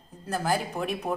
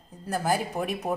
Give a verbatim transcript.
இந்த மாதிரி பொடி போட்டு